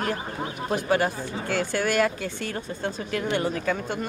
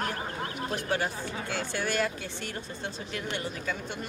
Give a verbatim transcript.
pues para que se vea que sí los están surtiendo de los medicamentos.